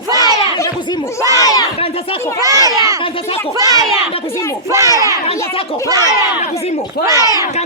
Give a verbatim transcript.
Fire! Nenda kuzimu. Fire! Kanja zako. Fire! Kanja zako. Fire! Nenda kuzimu. Fire! Kanja zako. Fire! Nenda kuzimu. Fire!